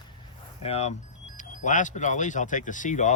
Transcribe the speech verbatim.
Um, last but not least, I'll take the seat off.